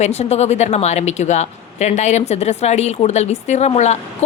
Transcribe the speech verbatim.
Pension തുക വിതരണം ആരംഭിക്കുക. രണ്ടായിരം ചതുരശ്ര അടിയിൽ കൂടുതൽ വിസ്തീർണമുള്ള